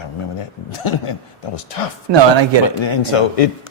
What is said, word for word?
I remember that. That was tough. No, and I get but, it. And so it